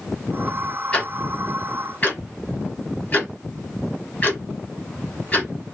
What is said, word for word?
(no speech)